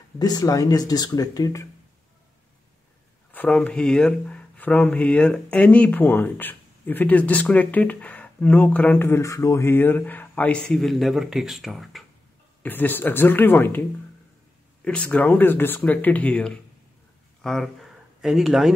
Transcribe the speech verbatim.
This line is disconnected from here, from here, any point. If it is disconnected, no current will flow here. I C will never take start. If this auxiliary winding, its ground is disconnected here, or any line